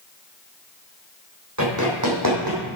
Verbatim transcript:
(no speech)